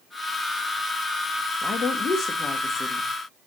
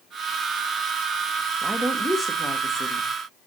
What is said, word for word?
Why don't you supply the city?